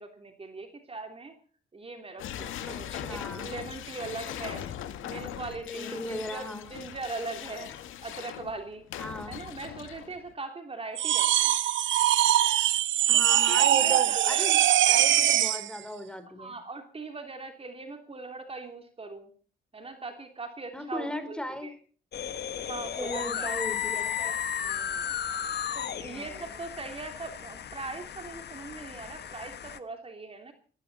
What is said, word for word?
रखने के लिए कि चाय में ये मैं रखूँ, हाँ लेमन टी अलग है, मिल्क वाली टी, जिंजर अलग है, अदरक वाली, हाँ है ना। मैं सोच रही थी ऐसे काफी वैरायटी रखूँ। हाँ हाँ ये तो, अरे वैरायटी तो बहुत ज्यादा हो जाती है। हाँ और टी वगैरह के लिए मैं कुल्हड़ का यूज करूँ, है ना, ताकि काफी हाँ अच्छा कुल्हड़ उसको चाय, लगे। हाँ कुल्हड़ कुल्हड़ चाय चाय। होती है। हम्म तो ये सब तो सही है, पर प्राइस का मुझे समझ में नहीं आ रहा। प्राइस का थोड़ा सा ये है ना,